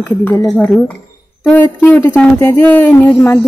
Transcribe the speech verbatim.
खेती देले घरु तो एतकी उठे चाहू जे न्यूज माध्यम